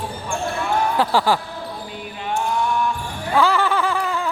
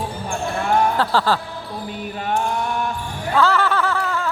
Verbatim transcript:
Tumira.